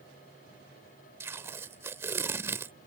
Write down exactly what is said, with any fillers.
(no speech)